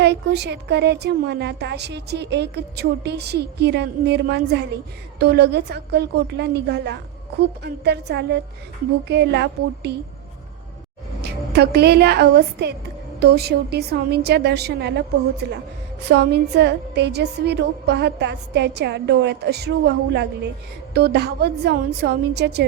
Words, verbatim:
ऐकून शेतकऱ्याच्या मनात आशेची एक छोटीशी किरण निर्माण झाली. तो लगेच अक्कलकोटला निघाला. खूप अंतर चालत भुकेला पोटी थकलेल्या अवस्थेत तो शेवटी स्वामींच्या दर्शनाला पोहोचला. स्वामींचं तेजस्वी रूप पाहताच त्याच्या डोळ्यात अश्रू वाहू लागले. तो धावत जाऊन स्वामींच्या